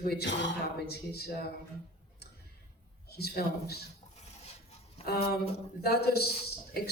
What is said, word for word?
which will have with his um, his films. Um, that was